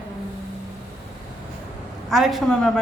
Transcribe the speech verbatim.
আরেক সময় আমার